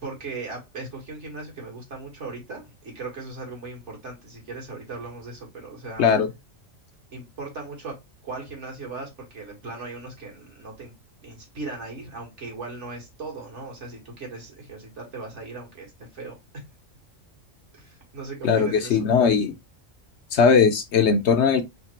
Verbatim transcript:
porque escogí un gimnasio que me gusta mucho ahorita y creo que eso es algo muy importante. Si quieres ahorita hablamos de eso, pero o sea, claro, importa mucho a cuál gimnasio vas, porque de plano hay unos que no te inspiran a ir, aunque igual no es todo, ¿no? O sea, si tú quieres ejercitarte vas a ir aunque esté feo. No sé cómo claro que sí, eso. ¿no? Y, sabes, el entorno en el